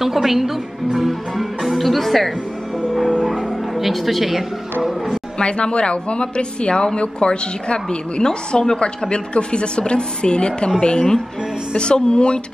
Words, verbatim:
Estão comendo tudo certo. Gente, tô cheia. Mas na moral, vamos apreciar o meu corte de cabelo. E não só o meu corte de cabelo, porque eu fiz a sobrancelha também. Eu sou muito